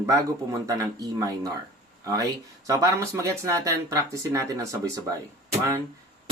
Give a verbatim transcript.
bago pumunta ng E minor. Okay? So, para mas magets natin, practicein natin ng sabay-sabay. one,